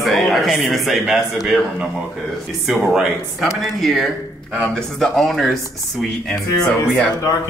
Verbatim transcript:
Say, I can't even say master bedroom no more because it's civil rights. Coming in here, um, this is the owner's suite, and Interior so we have. So dark